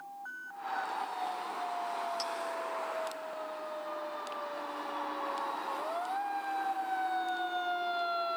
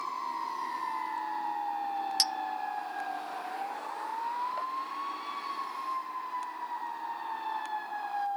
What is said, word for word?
(no speech)